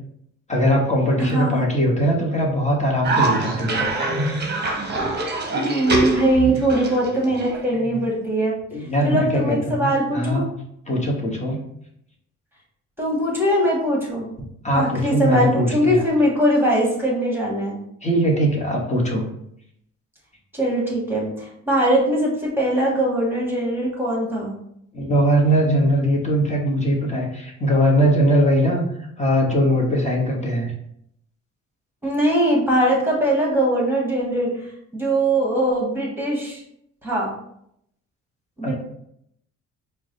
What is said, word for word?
अगर आप कंपटीशन में हाँ। पार्ट लिए होते ना तो फिर आप बहुत आराम से जीत जाते। हम्म, भाई थोड़ी बहुत तो मेहनत करनी पड़ती है। यार चलो मैं अब क्या तुम एक कहता हूँ। सवाल पूछो। हाँ, पूछो पूछो। तुम पूछो या मैं पूछूं? आप आखिरी पूछो, मैंने सवाल पूछ पूछूंगी, लिया। फिर मेरे को रिवाइज करने जाना है। ठीक है ठीक है, आप पूछो। चलो ठीक है। भारत में सबसे पहला गवर्नर जनरल कौन था? गवर्नर जनरल, ये तो इनफैक्ट मुझे ही पता है। गवर्नर जनरल वही ना, अ, जो नोट पे साइन करते हैं। नहीं, भारत का पहला गवर्नर जनरल जो अ, ब्रिटिश था।